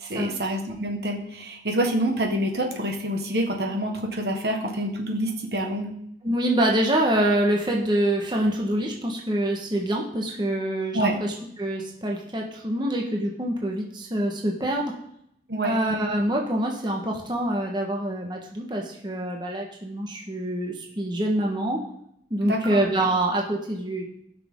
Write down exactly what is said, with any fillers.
C'est ça reste dans le même thème. Et toi, sinon, tu as des méthodes pour rester motivé quand tu as vraiment trop de choses à faire, quand tu as une to-do list hyper longue? Oui, bah, déjà, heu, le fait de faire une to-do list, je pense que c'est bien parce que j'ai Ouais. l'impression que c'est pas le cas de tout le monde et que du coup, on peut vite se se perdre. Ouais. Heu, moi, pour moi, c'est important, heu, d'avoir, heu, ma to-do parce que, heu, bah, là, actuellement, je suis suis jeune maman, donc heu, D'accord. ben, à côté du